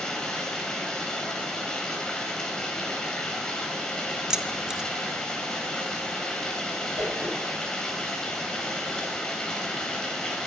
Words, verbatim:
(no speech)